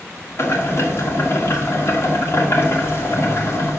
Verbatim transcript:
(no speech)